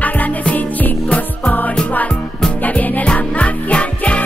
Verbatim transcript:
a grandes y chicos por igual. Ya viene la magia.